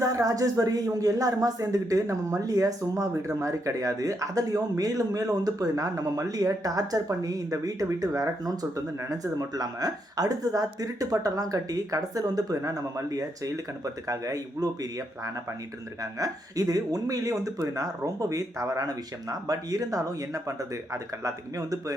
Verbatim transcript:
ராஜேஸ்வரி இவங்க எல்லாருமா சேர்ந்துக்கிட்டு நம்ம மல்லியை சும்மா விடுற மாதிரி கிடையாது. அதுலயும் மேலும் மேலும் வந்து போயின்னா நம்ம மல்லியை டார்ச்சர் பண்ணி இந்த வீட்டை விட்டு விரட்டணும்னு சொல்லிட்டு வந்து நினைச்சது மட்டும் இல்லாம அடுத்ததா திருட்டு பட்டெல்லாம் கட்டி கடைசியில் வந்து போயின்னா நம்ம மல்லியை ஜெயிலுக்கு அனுப்புறதுக்காக இவ்வளோ பெரிய பிளானை பண்ணிட்டு இருந்திருக்காங்க. இது உண்மையிலேயே வந்து போயின்னா ரொம்பவே தவறான விஷயம் தான். பட் இருந்தாலும் என்ன பண்றது, அதுக்கு எல்லாத்துக்குமே வந்து